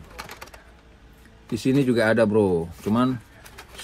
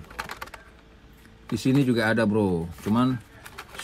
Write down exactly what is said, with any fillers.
Di sini juga ada bro, cuman